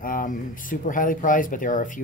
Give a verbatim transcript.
um, super highly prized, but there are a few